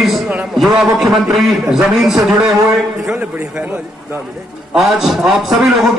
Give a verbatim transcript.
युवा मुख्यमंत्री जमीन से जुड़े हुए आज आप सभी लोगों